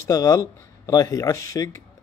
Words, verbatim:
اشتغل رايح يعشق